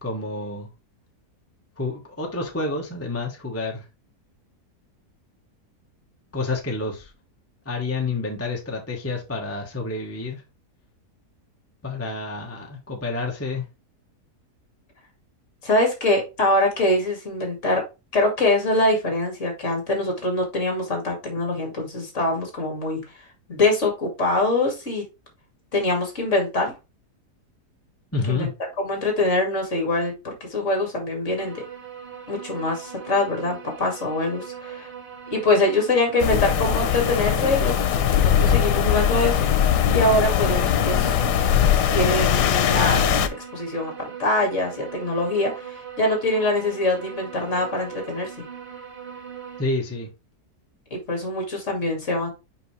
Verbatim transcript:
como otros juegos, además jugar cosas que los harían inventar estrategias para sobrevivir, para cooperarse. ¿Sabes qué? Ahora que dices inventar, creo que eso es la diferencia, que antes nosotros no teníamos tanta tecnología, entonces estábamos como muy desocupados y teníamos que inventar, que Ujú. inventar cómo entretenernos e igual, porque esos juegos también vienen de mucho más atrás, ¿verdad? Papás o abuelos. Y pues ellos tenían que inventar cómo entretenerse y nosotros seguimos jugando eso. Y ahora pues nosotros tienen mucha exposición a pantallas y a tecnología, ya no tienen la necesidad de inventar nada para entretenerse. Sí, sí. Y por eso muchos también se van.